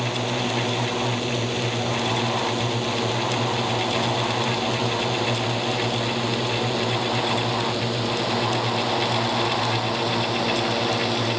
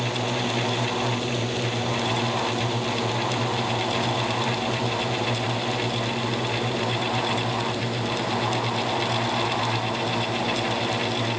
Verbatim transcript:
(no speech)